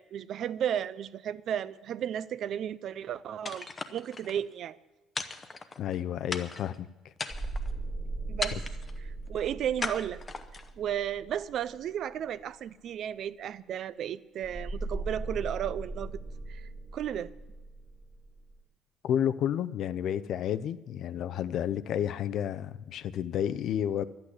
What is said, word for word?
مش بحب مش بحب مش بحب الناس تكلمني بطريقة ممكن تضايقني يعني. ايوه ايوه فاهمك. بس وايه تاني هقول لك. وبس بقى شخصيتي بعد كده بقت احسن كتير يعني، بقيت اهدى، بقيت متقبلة كل الاراء والنقد، كل ده. كله كله يعني بقيتي عادي، يعني لو حد قال لك اي حاجة مش هتتضايقي